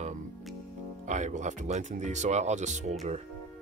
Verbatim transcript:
Um, I will have to lengthen these, so I'll just solder